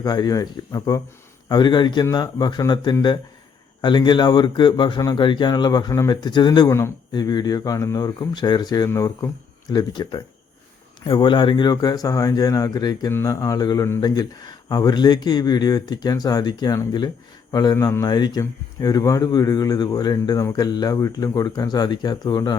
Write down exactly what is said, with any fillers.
കാര്യമായിരിക്കും. അപ്പോൾ അവർ കഴിക്കുന്ന ഭക്ഷണത്തിൻ്റെ അല്ലെങ്കിൽ അവർക്ക് ഭക്ഷണം കഴിക്കാനുള്ള ഭക്ഷണം എത്തിച്ചതിൻ്റെ ഗുണം ഈ വീഡിയോ കാണുന്നവർക്കും ഷെയർ ചെയ്യുന്നവർക്കും ലഭിക്കട്ടെ. അതുപോലെ ആരെങ്കിലുമൊക്കെ സഹായം ചെയ്യാൻ ആഗ്രഹിക്കുന്ന ആളുകളുണ്ടെങ്കിൽ അവരിലേക്ക് ഈ വീഡിയോ എത്തിക്കാൻ സാധിക്കുകയാണെങ്കിൽ വളരെ നന്നായിരിക്കും. ഒരുപാട് വീടുകൾ ഇതുപോലെ ഉണ്ട്, നമുക്ക് എല്ലാ വീട്ടിലും കൊടുക്കാൻ സാധിക്കാത്തത് കൊണ്ടാണ്